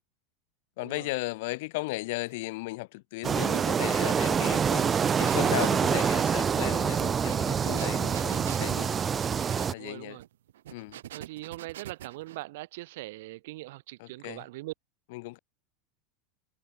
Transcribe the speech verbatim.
Còn Đúng bây rồi. giờ với cái công nghệ giờ thì mình học trực tuyến thì mình có thể là lên cái đấy, như thế rất là Đúng dễ rồi, đúng nhớ. rồi. Ừm, Thôi thì hôm nay rất là cảm ơn bạn đã chia sẻ kinh nghiệm học trực ô tuyến của kê, bạn với mình. mình cũng